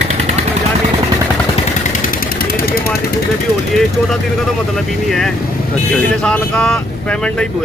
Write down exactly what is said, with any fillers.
ईद के मालिक को भी होली है, चौदह दिन का तो मतलब ही नहीं है। पिछले साल का पेमेंट ही